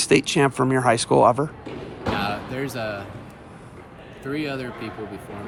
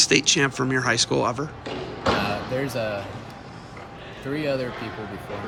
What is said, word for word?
state champ from your high school ever? Uh, there's a three other people before me.